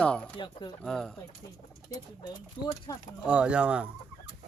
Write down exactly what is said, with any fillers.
ờ ờ ờ dạ mà